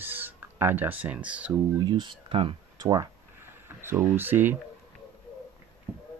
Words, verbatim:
adjacent. So we use tan, twa. So we'll say